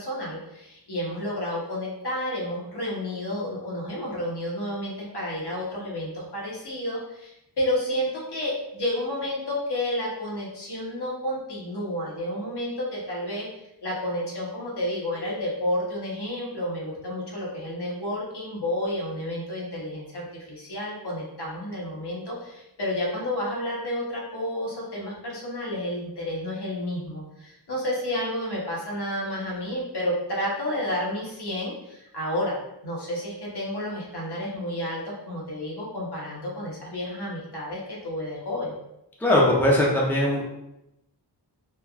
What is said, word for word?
personal y hemos logrado conectar, hemos reunido o nos hemos reunido nuevamente para ir a otros eventos parecidos, pero siento que llega un momento que la conexión no continúa, llega un momento que tal vez la conexión, como te digo, era el deporte, un ejemplo, me gusta mucho lo que es el networking, voy a un evento de inteligencia artificial, conectamos en el momento, pero ya cuando vas a hablar de otra cosa, temas personales, el interés no es el mismo. No sé si algo me pasa nada más a mí, pero trato de dar mi cien. Ahora, no sé si es que tengo los estándares muy altos, como te digo, comparando con esas viejas amistades que tuve de joven. Claro, pues puede ser también